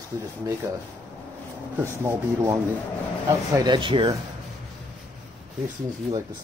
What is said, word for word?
We just make a, a small bead along the outside edge here. This seems to be like the